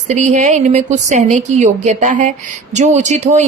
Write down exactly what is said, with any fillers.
स्त्री है, इनमें कुछ सहने की योग्यता है, जो उचित हो